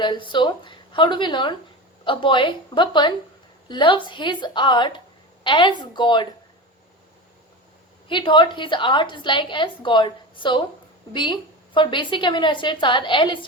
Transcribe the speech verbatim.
So, how do we learn? A boy, Bapan, loves his art as God. He thought his art is like as God. So, B for basic amino acids are L